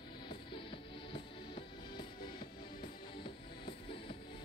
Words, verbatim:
(no speech)